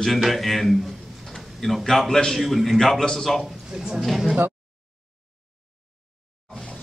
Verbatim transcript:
agenda, and you know, God bless you, and, and God bless us all.